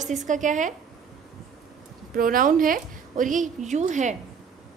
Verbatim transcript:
इसका क्या है, प्रोनाउन है और ये यू है,